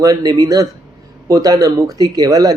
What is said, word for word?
ભગવાનને મીના પોતાના મુખથી કહેવા લાગ્યા,